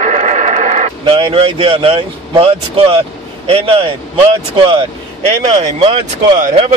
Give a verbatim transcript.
Nine right there, nine. Mod Squad. Hey, nine. Mod Squad. Hey, nine. Mod Squad. Have a